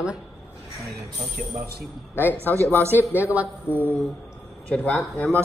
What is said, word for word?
sáu triệu bao ship. Đấy, sáu triệu bao ship. Nếu các bác ừ, chuyển khoản em bao